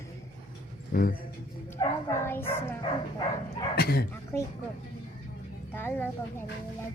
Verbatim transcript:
Hmm. Hello guys, na ako po. Ako ikot. Kaal lang ko ganyan.